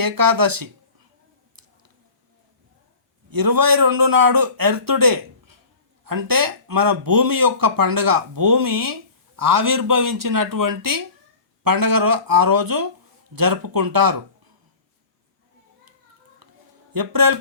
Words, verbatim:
ఏకాదశి. ఇరవై రెండు నాడు ఎర్త్ డే అంటే మన భూమి యొక్క పండుగ, భూమి ఆవిర్భవించినటువంటి పండుగ ఆ రోజు జరుపుకుంటారు. ఏప్రిల్